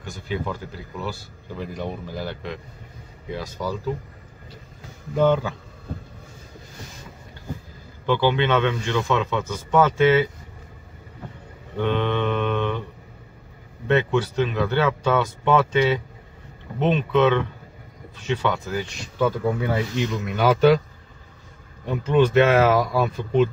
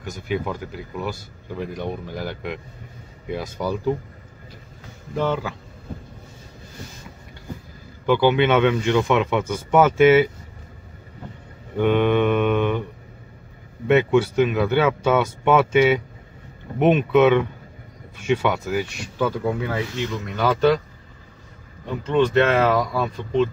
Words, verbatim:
că să fie foarte periculos, că vede la urmele alea că e asfaltul. Dar da. Pe combin avem girofar față-spate, becuri stânga-dreapta, spate, bunker și față. Deci toată combina e iluminată. În plus de aia am făcut